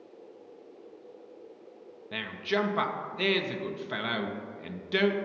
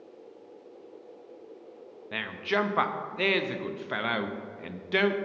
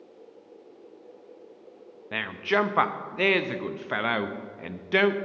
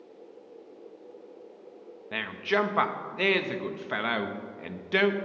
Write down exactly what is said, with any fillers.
Now jump up, there's a good fellow, and don't